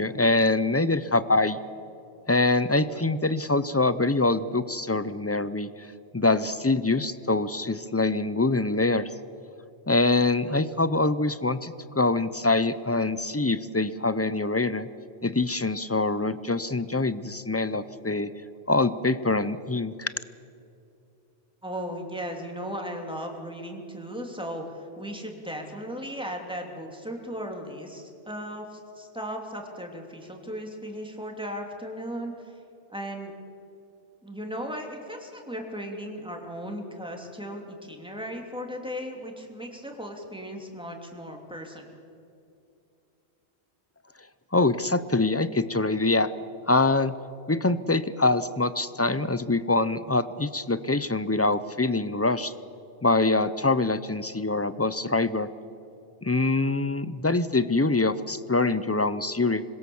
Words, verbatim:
and neither have I. And I think there is also a very old bookstore near me that still uses those sliding wooden layers. And I have always wanted to go inside and see if they have any rare editions or just enjoy the smell of the old paper and ink. Oh, yes, you know, I love reading too, so we should definitely add that bookstore to our list of stops after the official tour is finished for the afternoon. And you know, I, it feels like we're creating our own custom itinerary for the day, which makes the whole experience much more personal. Oh, exactly. I get your idea. And we can take as much time as we want at each location without feeling rushed by a travel agency or a bus driver. Mm, that is the beauty of exploring your own city.